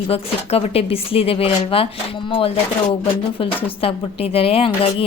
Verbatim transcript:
ಇವಾಗ ಸಿಕ್ಕಾಬಟ್ಟೆ ಬಿಸಿಲಿದೆ ಬೇರೆ ಅಲ್ವಾ. ನಮ್ಮಮ್ಮ ಹೊಲ್ದ ಹತ್ರ ಹೋಗಿ ಬಂದು ಫುಲ್ ಸುಸ್ತಾಗ್ಬಿಟ್ಟಿದ್ದಾರೆ. ಹಂಗಾಗಿ